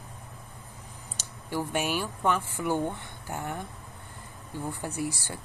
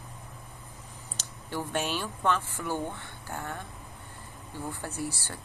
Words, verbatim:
Eu venho com a flor, tá? Eu vou fazer isso aqui.